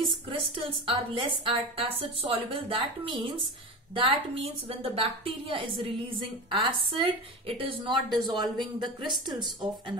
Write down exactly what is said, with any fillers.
these crystals are less acid soluble, that means That means when the bacteria is releasing acid, it is not dissolving the crystals of an